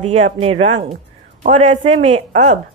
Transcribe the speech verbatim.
दिया अपने रंग और ऐसे में अब